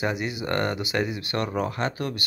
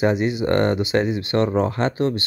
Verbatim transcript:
عزیز دوست عزیز بسیار راحت و بسیار